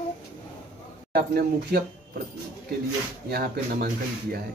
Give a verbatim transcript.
आपने मुखिया के लिए यहाँ पे नामांकन किया है,